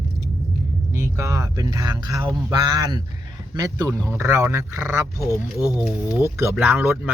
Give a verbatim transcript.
นี่ก็เป็นทางเข้าบ้านแม่ตุ่นของเรานะครับผมโอ้โหเกือบล้างรถมา